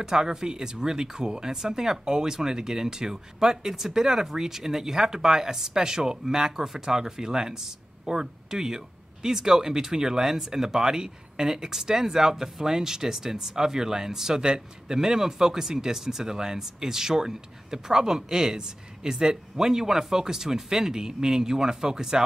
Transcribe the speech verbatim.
Photography is really cool, and it's something I've always wanted to get into, but it's a bit out of reach in that you have to buy a special macro photography lens. Or do you? These go in between your lens and the body, and it extends out the flange distance of your lens so that the minimum focusing distance of the lens is shortened. The problem is, is that when you want to focus to infinity, meaning you want to focus out